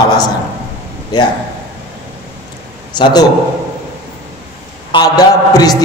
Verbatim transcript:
alasan. Ya. Satu, ada peristiwa